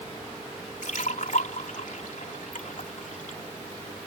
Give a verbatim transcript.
(no speech)